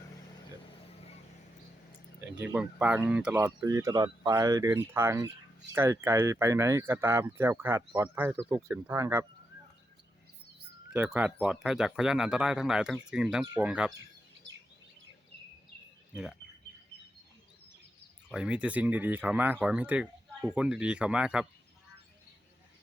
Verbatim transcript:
อย่างที่เบิ่งปังตลอดปีตลอดไปเดินทางใกล้ไกลไปไหนก็ตามแคล้วคลาดปลอดภัยทุกๆเส้นทางครับแคล้วคลาดปลอดภัยจากพยานอันตรายทั้งหลายทั้งสิ่งทั้งปวงครับนี่แหละขอให้มีแต่สิ่งดีๆเข้ามาขอให้มีแต่ผู้คนดีๆเข้ามาครับ